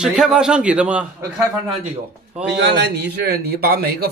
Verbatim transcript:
是开发商给的吗？呃，开发商就有。哦、原来你是你把每个